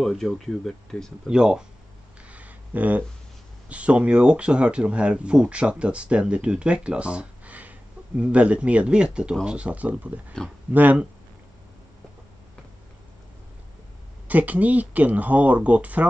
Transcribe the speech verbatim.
Joe Kubert till exempel. Ja. Eh, som ju också hör till de här fortsatt att ständigt utvecklas. Ja. Väldigt medvetet också ja. satsade på det. Ja. Men tekniken har gått fram